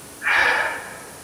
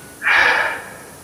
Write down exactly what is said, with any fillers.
(no speech)